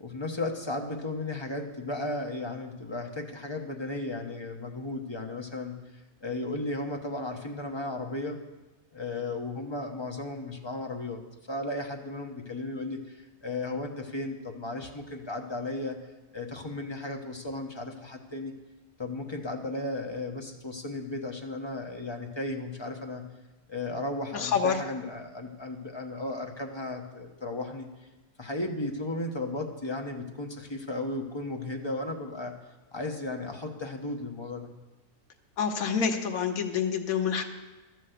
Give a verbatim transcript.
وفي نفس الوقت ساعات بيطلبوا منّي حاجات بقى يعني بتبقى محتاج حاجات بدنية يعني مجهود، يعني مثلًا آآ يقول لي هُم طبعًا عارفين إن أنا معايا عربية آآ وهُم معظمهم مش معاهم عربيات، فالاقي حد منهم بيكلمني يقول لي آآ هو أنت فين؟ طب معلش ممكن تعدّي عليَّ آآ تاخد منّي حاجة توصّلها مش عارف لحد تاني، طب ممكن تعدّي عليَّ آآ بس توصّلني البيت عشان أنا يعني تايه ومش عارف أنا آآ أروّح يا أو مش لاقي خبر! حاجة ال ال الب ال آه أركبها ت تروّحني، فحقيقي بيطلبوا منّي طلبات يعني بتكون سخيفة أوي وبتكون مُجهدة، وأنا بابقى عايز يعني أحُط حدود للموضوع ده. آه فاهماك طبعًا جدًا، جدًا، ومن